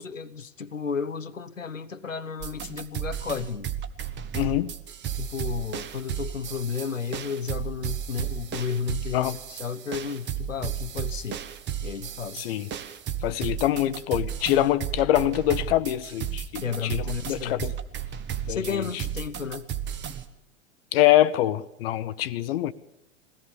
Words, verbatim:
eu, tipo, eu uso como ferramenta para normalmente debugar código. Uhum. Tipo, quando eu tô com um problema, erro, eu jogo no, né, o erro no inteligência artificial e pergunto, tipo, ah, o que pode ser? E aí ele fala. Sim, facilita muito, pô, tira, quebra muita dor de cabeça. Quebra tira muita dor de cabeça. Você ganha muito tempo, né? É, pô, não, utiliza muito.